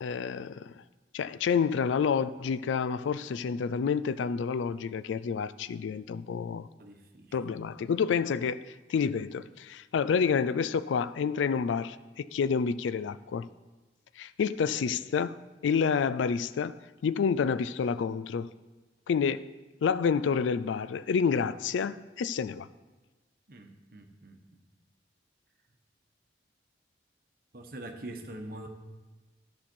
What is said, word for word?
eh, cioè, c'entra la logica, ma forse c'entra talmente tanto la logica che arrivarci diventa un po' difficile. problematico. Tu pensa che, ti ripeto, allora praticamente questo qua entra in un bar e chiede un bicchiere d'acqua. Il tassista, il barista, gli punta una pistola contro. Quindi l'avventore del bar ringrazia e se ne va. Mm, mm, mm. Forse l'ha chiesto in modo